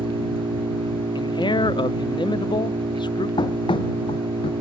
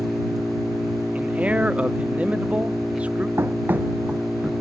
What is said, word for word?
An air of inimitable scruple.